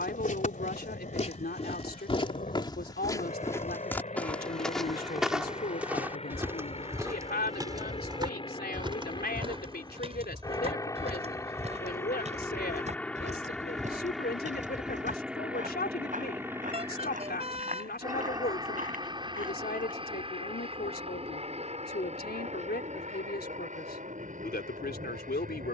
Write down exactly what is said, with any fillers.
Rival role of Russia, if it did not outstrip it, was almost the blackish page in the administration's cruel fight against smugglers. She had hired a gun to squeak, saying we demanded to be treated as political prisoners. When William said instantly, Superintendent Whitaker rushed forward, shouting at me, "Stop that! Not another word from you!" He decided to take the only course open, to obtain a writ of habeas corpus. That the prisoners will be